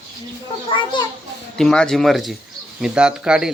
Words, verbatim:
ती माझी मर्जी, मी दात काढील